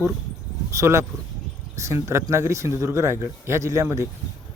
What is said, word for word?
नागपूर, सोलापूर, सिं रत्नागिरी, सिंधुदुर्ग, रायगड ह्या जिल्ह्यामध्ये